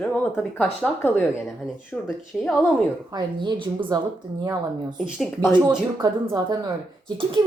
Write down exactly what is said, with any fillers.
Ama tabii kaşlar kalıyor gene. Hani şuradaki şeyi alamıyorum. Hayır, niye cımbız alıp da niye alamıyorsun? İşte birçoğu Türk kadın zaten öyle. Ya kim kim